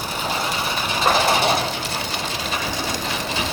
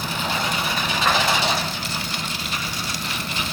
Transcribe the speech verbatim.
(no speech)